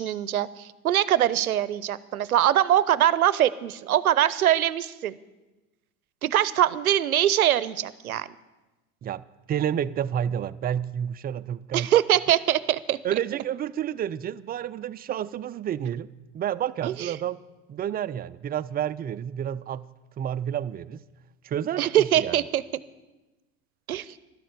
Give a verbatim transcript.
düşününce. Bu ne kadar işe yarayacaktı? Mesela adama o kadar laf etmişsin, o kadar söylemişsin. Birkaç tatlı dilin ne işe yarayacak yani? Ya denemekte fayda var. Belki yumuşar atıp ölecek, öbür türlü döneceğiz. Bari burada bir şansımızı deneyelim. Bakarsın adam döner yani. Biraz vergi veririz, biraz at, tımar falan veririz. Çözer bir şey yani.